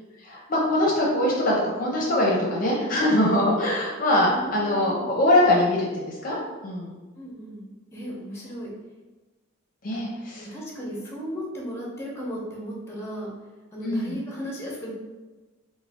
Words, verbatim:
ま、この人はこういう人だとか、こんな人がいるとかね、あの、まあ、あの、こう、おおらかに見るっていうんですか？うん。ね。うん。